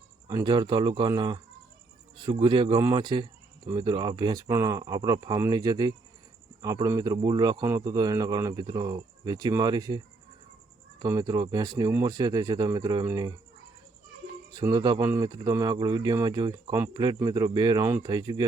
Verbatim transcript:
અંજાર તાલુકાના સુગરિયા ગામમાં છે। તો મિત્રો આ ભેંસ પણ આપણા ફાર્મની જ હતી, આપણે મિત્રો બુલ રાખવાનો હતો તો એના કારણે મિત્રો વેચી મારી છે। તો મિત્રો ભેંસની ઉંમર છે તે છતાં મિત્રો એમની સુંદરતા પણ મિત્રો તમે આગળ વિડીયોમાં જોઈ, કમ્પ્લીટ મિત્રો બે રાઉન્ડ થઈ ચૂક્યા।